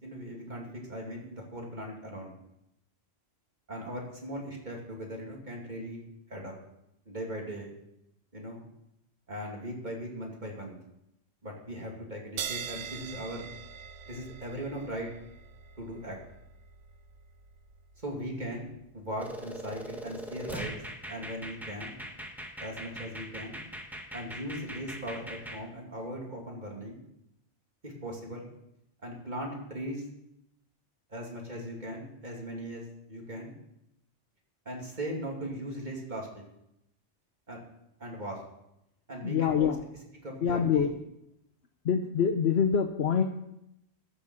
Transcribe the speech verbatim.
you know, we, we can't fix, I mean, the whole planet alone. And our small step together, you know, can really add up day by day, you know, and week by week, month by month. But we have to take initiative, and this is our, this is everyone of right to do act. So we can walk and cycle and share rides, and when we can, as much as we can, and use less power at home and avoid open burning if possible, and plant trees as much as you can, as many as you can, and say not to use less plastic and, and waste. And we Yeah, can yeah, also speak up yeah, bro. clearly. This, this this is the point